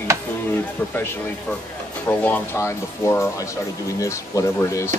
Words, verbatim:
food professionally for, for a long time before I started doing this, whatever it is.